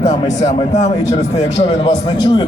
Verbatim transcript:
Там і сями там, і через те, якщо він вас не чує,